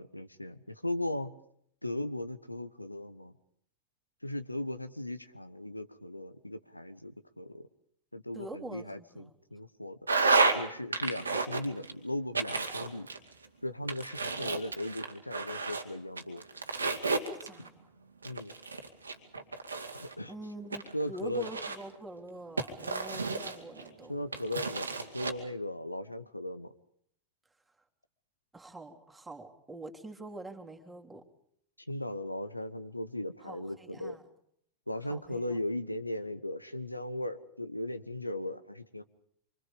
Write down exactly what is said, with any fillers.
对不起，你喝过德国的可口可乐吗？就是德国他自己产了一个可乐，一个牌子的可乐，在德国德国的本地还挺可乐，挺火的。对，是是两个兄弟的 logo 是两个兄弟，就是他们的产数和德国的占都和可一样多。真的假的？嗯，嗯，说到可乐，德国的可口可乐我没有见过哎，说都到可乐，你听过那个崂山可乐吗？好好，我听说过，但是我没喝过，青岛的崂山他们做自己的牌好子的黑可乐，暗，崂山好可乐黑暗。有一点点那个生姜味儿，就有点金桔味儿，还是挺好。